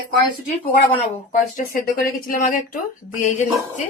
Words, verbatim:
কড়াইশুটির পকোড়া বানাবো। কড়াইশুটি সেদ্ধ করে রেখেছিলাম আগে একটু, দিয়ে এই যে নিচ্ছে